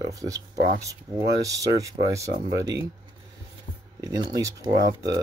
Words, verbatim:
So if this box was searched by somebody, they didn't at least pull out the